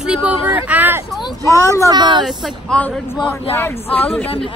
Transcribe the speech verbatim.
sleepover at all of us, like all, well, yeah, all of them.